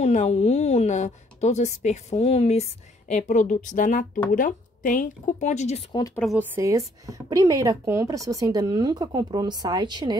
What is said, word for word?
Una, Una, todos esses perfumes, é, produtos da Natura. Tem cupom de desconto para vocês. Primeira compra, se você ainda nunca comprou no site, né?